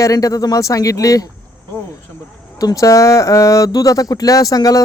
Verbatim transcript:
Guarantee आता तुम्हाला सांगितली. हो शंभर. तुमचा दूध आता कुठल्या संघाला